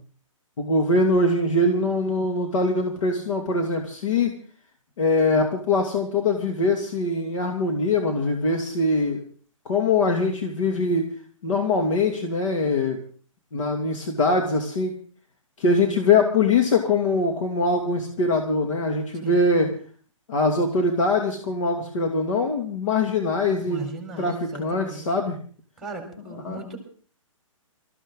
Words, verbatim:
O governo hoje em dia ele não não, não tá ligando para isso não. Por exemplo, se é, a população toda vivesse em harmonia, mano, vivesse como a gente vive normalmente, né, na, em cidades assim, que a gente vê a polícia como, como algo inspirador, né? A gente vê as autoridades como algo inspirador, não marginais e Marginais, traficantes, exatamente. sabe? Cara, muito